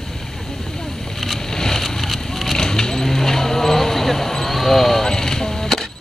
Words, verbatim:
Oh.